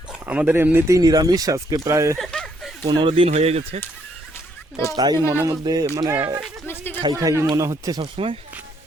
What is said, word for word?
আমাদের এমনিতেই নিরামিষ, আজকে প্রায় পনেরো দিন হয়ে গেছে, তো তাই মনের মধ্যে মানে খাই খাই মনে হচ্ছে সবসময়।